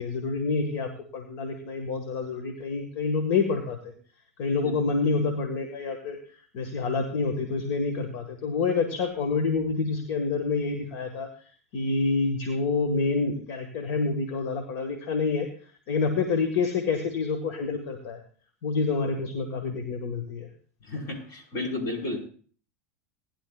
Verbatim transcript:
ये ज़रूरी नहीं है कि आपको पढ़ना-लिखना ही बहुत ज़्यादा ज़रूरी है, कई कई लोग नहीं पढ़ पाते। कई लोगों का मन नहीं होता पढ़ने का या फिर वैसी हालात नहीं होती तो इसलिए नहीं कर पाते। तो वो एक अच्छा कॉमेडी मूवी थी जिसके अंदर में यही दिखाया था कि जो मेन कैरेक्टर है मूवी का वो ज़्यादा पढ़ा-लिखा नहीं है, लेकिन अपने तरीके से कैसे चीज़ों को हैंडल करता है, वो चीज़ हमारे को उसमें काफ़ी देखने को मिलती है। बिल्कुल, बिल्कुल।